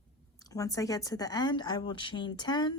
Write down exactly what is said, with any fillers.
Once I get to the end, I will chain ten,